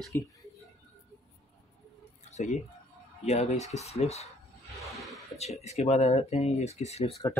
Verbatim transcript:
इसकी सही है। यह आ गई इसकी स्लीव्स। अच्छा, इसके बाद आ जाते हैं ये इसकी स्लीव्स का